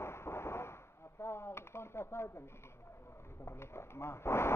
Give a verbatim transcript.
אתה הראשון שעשה את זה. מה?